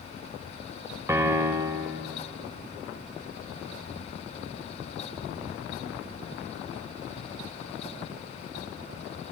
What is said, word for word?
(no speech)